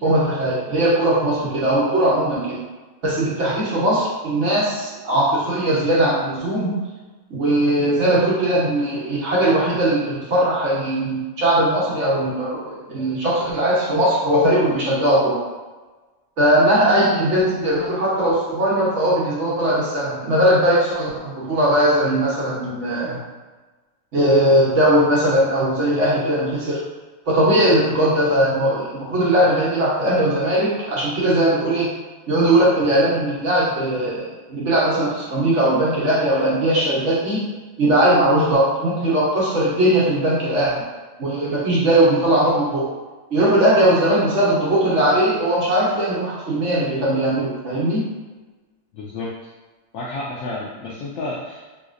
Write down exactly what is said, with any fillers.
فوق التخيل، اللي هي الكوره في مصر كده او الكوره عموما كده، بس بالتحديد في مصر الناس عاطفيه زياده عن اللزوم، وزي ما بتقول كده ان الحاجه الوحيده اللي بتفرح الشعب المصري او الشخص اللي عايش في مصر هو فريقه اللي بيشجعه دول. فمهما اي ايفنت بيعملوا حتى لو صغير فهو بالنسبه له طالع بالسنه، ما بالك بقى يوصل بطوله بقى زي مثلا الدوري مثلا او زي الاهلي كده اللي خسر، فطبيعي الانتقاد ده. فالمفروض اللاعب اللي يلعب في الاهلي والزمالك، عشان كده زي ما بتقول ايه يقعدوا يقول لك في الاعلام ان اللاعب اللي بيلعب مثلا في السيراميكا او البنك الاهلي او الانديه الشركات دي بيبقى عالي معلوش ضغط، ممكن يبقى مكسر الدنيا في البنك الاهلي ومفيش داعي وبيطلع برضه الضغط، يروح الاهلي او الزمالك بسبب الضغوط اللي عليه هو مش عارف يعمل واحد في المية من اللي كان بيعمله. فاهمني؟ بالظبط، معاك حق فعلا. بس انت